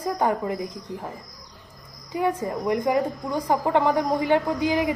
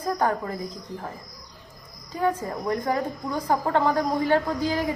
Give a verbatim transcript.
তারপরে দেখি কি হয়। ঠিক আছে, ওয়েলফেয়ারে তো পুরো সাপোর্ট আমাদের মহিলার উপর দিয়ে রেখেছে।